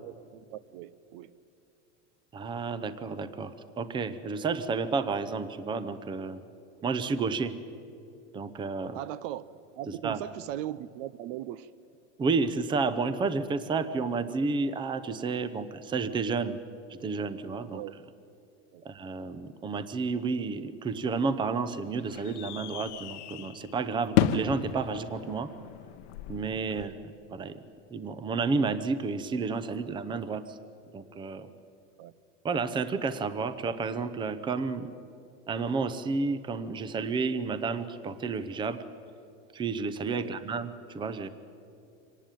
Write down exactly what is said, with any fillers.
Oui, oui. Ah, d'accord, d'accord. OK. Je ça, je savais pas, par exemple, tu vois? Donc, heu, moi, je suis gaucher. Donc, heu, Ah, d'accord. Ah, c'est c'est comme ça que ça. tu salais au bibelois de la main gauche. Oui, c'est ça. Bon, une fois, j'ai fait ça, puis on m'a dit: «Ah, tu sais», bon, ben, ça, j'étais jeune, j'étais jeune, tu vois? Donc, Ouais, ouais. heu, hem, on m'a dit: «Oui, culturellement parlant, c'est mieux de saler de la main droite, donc, heu, non, c'est pas grave». Donc les gens étaient pas fâchés contre moi, mais, heu, voilà, ils m'ont mon ami m'a dit qu'ici, les gens ils salient de la main droite. Donc, heu, Ouais. voilà, c'est un truc à savoir, tu vois? Par exemple, heu, comme à un moment aussi, comme j'ai salué une madame qui portait le hijab, puis je l'ai saluée avec la Ouais. main, tu vois? J'ai